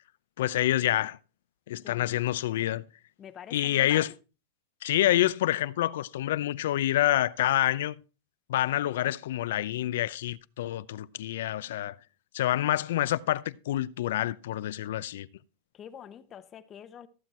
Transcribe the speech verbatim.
pues ellos ya están Ujú. haciendo su vida. Me parece Y muy ellos, sí, ellos, por ejemplo, acostumbran mucho ir a cada año, van a lugares como la India, Egipto, Turquía, o sea, se van más como a esa parte cultural, por decirlo así, ¿no? qué bonito, o sea que ellos